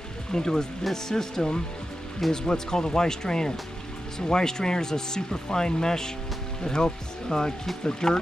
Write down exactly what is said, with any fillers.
into a, this system is what's called a Y strainer. So Y strainer is a super fine mesh that helps uh, keep the dirt